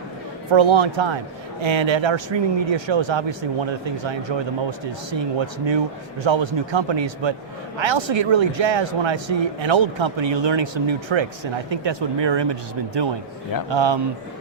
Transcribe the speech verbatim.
for a long time. And at our streaming media shows, obviously one of the things I enjoy the most is seeing what's new. There's always new companies, but I also get really jazzed when I see an old company learning some new tricks, and I think that's what Mirror Image has been doing. Yeah. Um,